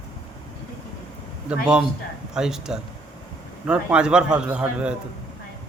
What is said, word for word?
The bomb five star. আপনার পাঁচবার ফাটবে হাঁটবে হয়তো।